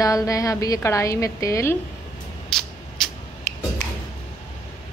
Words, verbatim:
डाल रहे हैं अभी ये कढ़ाई में तेल।